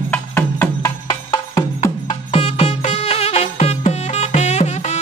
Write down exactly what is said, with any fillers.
(no speech)